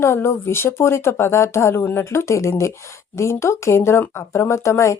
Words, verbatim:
విషపూరిత పదార్థాలు ఉన్నట్లు తేలింది. దీంతో కేంద్రం అప్రమత్తమై